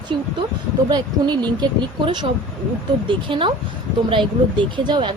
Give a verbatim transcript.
উত্তর, তোমরা এক্ষুনি লিঙ্কে ক্লিক করে সব উত্তর দেখে নাও। তোমরা এগুলো দেখে যাও।